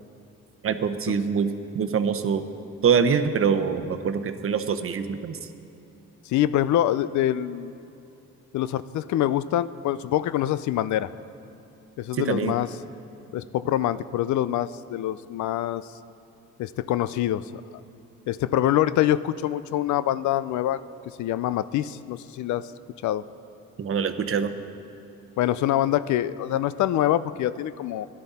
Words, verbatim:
Ay, porque sí es muy, muy famoso todavía, pero me acuerdo que fue en los dos mil, me parece. Sí, por ejemplo, de, del- de los artistas que me gustan, bueno, supongo que conoces a Sin Bandera. Eso es Sí, de los también. más, es pop romántico, pero es de los más, de los más, este, conocidos. Este, por ejemplo, ahorita yo escucho mucho una banda nueva que se llama Matiz, no sé si la has escuchado. No, no lo he escuchado. Bueno, es una banda que, o sea, no es tan nueva porque ya tiene como